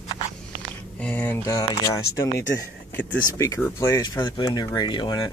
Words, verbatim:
And uh, yeah, I still need to get this speaker replaced, probably put a new radio in it.